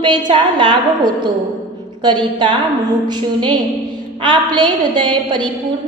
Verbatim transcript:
कृपेचा लाभ होतो. करिता मुमुक्षूने आपले हृदय परिपूर्ण